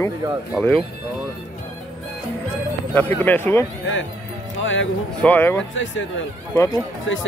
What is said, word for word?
Obrigado. Valeu. Essa aqui também é sua? É, só égua. Só égua. seiscentos ela. Quanto? seiscentos.